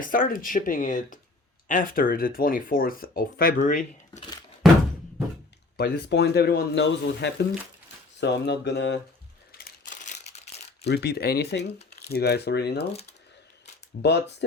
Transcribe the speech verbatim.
I started shipping it after the twenty-fourth of February. By this point everyone knows what happened, so I'm not gonna repeat anything, you guys already know. But still